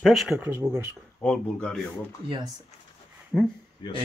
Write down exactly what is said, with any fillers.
Peška kroz Bugarsku? All Bulgaria walk. Yes. Hmm? Yes.